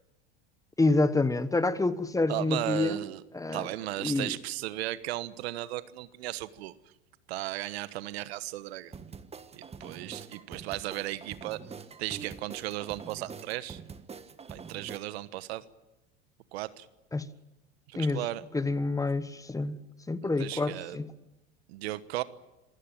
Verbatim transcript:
Exatamente, era aquilo que o Tá, Serginho queria. mas, tá bem, eh, mas tens que e perceber que é um treinador que não conhece o clube, que está a ganhar também a Raça Dragão. E depois, e depois tu vais a ver a equipa, tens que quantos jogadores do ano passado? Três? Bem, três jogadores do ano passado? Ou quatro? Acho que tinha um bocadinho mais, sim, sim por aí, quatro, cinco. Diogo Costa,